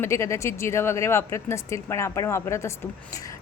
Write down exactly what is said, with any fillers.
मध्ये कदाचित जिरं वगैरे वापरत नसतील, पण आपण वापरत असतो.